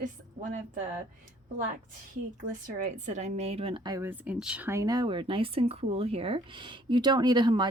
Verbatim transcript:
is one of the black tea glycerites that I made when I was in China. We're nice and cool here. You don't need a homogeneous